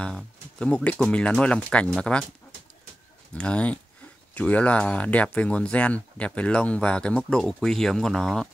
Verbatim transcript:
cái mục đích của mình là nuôi làm cảnh mà các bác. Đấy, chủ yếu là đẹp về nguồn gen, đẹp về lông và cái mức độ quý hiếm của nó.